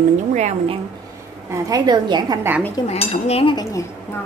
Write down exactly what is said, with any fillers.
Mình nhúng rau mình ăn à, thấy đơn giản thanh đạm đi chứ mà ăn không ngán á cả nhà, ngon.